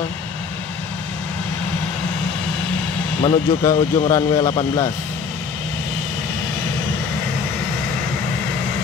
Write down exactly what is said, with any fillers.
menuju ke ujung runway delapan belas.